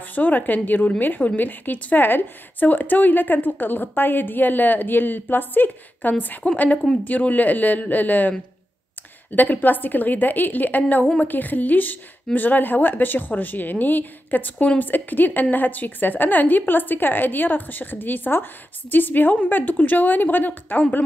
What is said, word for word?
راه كنديروا الملح والملح كيتفاعل سواء حتى الا كانت الغطايه ديال ديال البلاستيك. كنصحكم انكم ديروا داك البلاستيك الغذائي لانه ما كيخليش مجرى الهواء باش يخرج، يعني كتكونوا متاكدين انها تفيكسات. انا عندي بلاستيكه عاديه راه خديتها سديت بها ومن بعد دوك الجوانب غادي نقطعهم